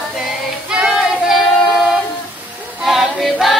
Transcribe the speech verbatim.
birthday to you. Happy birthday.